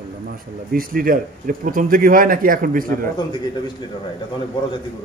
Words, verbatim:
মাশাআল্লাহ বিশ লিটার। এটা প্রথম থেকে হয় নাকি এখন বিশ লিটার? প্রথম থেকে, এটা বিশ লিটার হয়। এটা তো অনেক বড় জাতি গরু।